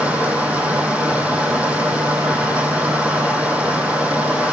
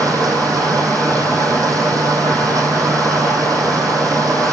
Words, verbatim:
(no speech)